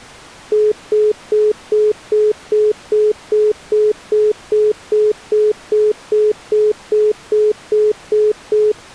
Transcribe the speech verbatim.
(no speech)